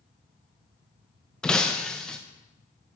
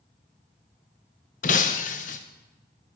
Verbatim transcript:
(no speech)